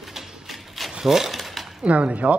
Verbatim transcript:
So, nehmen wir den Cap.